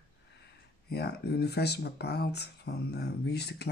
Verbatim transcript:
Ja, de universum bepaalt van uh, wie is de